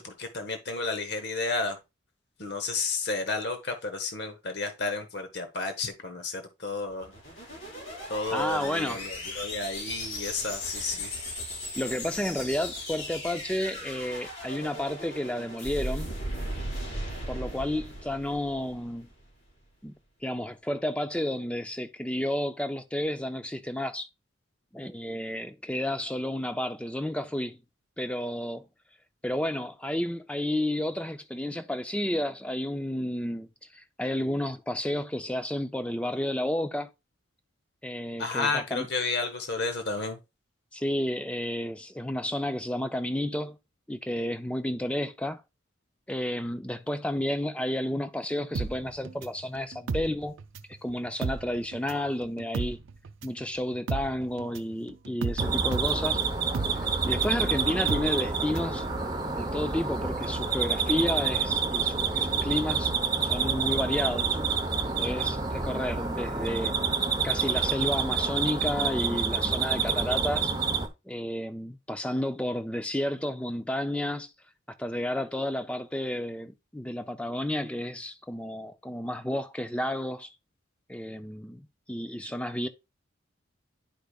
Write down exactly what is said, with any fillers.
porque también tengo la ligera idea, no sé si será loca, pero sí me gustaría estar en Fuerte Apache, conocer todo, Ah, todo lo, bueno. lo que hay ahí y esa, sí, sí. Lo que pasa es que en realidad Fuerte Apache eh, hay una parte que la demolieron, por lo cual ya no, digamos, el Fuerte Apache donde se crió Carlos Tevez ya no existe más. Eh, queda solo una parte. Yo nunca fui, pero, pero bueno, hay, hay otras experiencias parecidas. Hay un, hay algunos paseos que se hacen por el barrio de La Boca, eh, que es Ajá, creo bastante, que vi algo sobre eso también. sí, es, es una zona que se llama Caminito y que es muy pintoresca. Eh, después también hay algunos paseos que se pueden hacer por la zona de San Telmo, que es como una zona tradicional donde hay muchos shows de tango y, y ese tipo de cosas. Y después Argentina tiene destinos de todo tipo porque su geografía es, y, su- y sus climas son muy variados. Puedes recorrer desde casi la selva amazónica y la zona de cataratas, eh, pasando por desiertos, montañas, hasta llegar a toda la parte de, de la Patagonia, que es como, como más bosques, lagos, eh, y, y zonas bien.